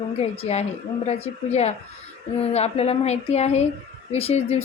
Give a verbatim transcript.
घ्यायची आहे. उंबराची पूजा आपल्याला माहिती आहे विशेष दिवशी